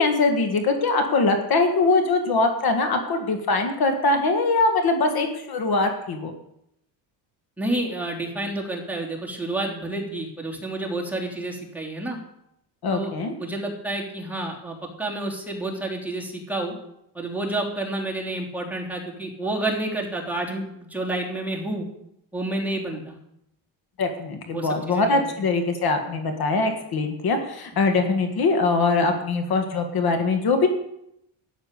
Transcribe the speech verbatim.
Answer दीजिएगा कि आपको लगता है कि वो जो जॉब था ना आपको डिफाइन करता है या मतलब बस एक शुरुआत थी वो? नहीं अ, डिफाइन तो करता है। देखो शुरुआत भले थी, पर उसने मुझे बहुत सारी चीज़ें सिखाई है ना। तो ओके। मुझे लगता है कि हाँ अ, पक्का मैं उससे बहुत सारी चीज़ें सीखा हूँ और वो जॉब करना मेरे लिए इम्पोर्टेंट था क्योंकि वो अगर नहीं करता तो आज म जो लाइफ़ में मैं हूँ, वो मैं नहीं बनता। डेफ़िनेटली वो सब बहुत चीज़ें बहुत नहीं अच्छी होती। तरीके से आपने बताया, एक्सप्लेन किया अ, डेफ़िनेटली और अपनी फर्स्ट जॉब के बारे में जो भी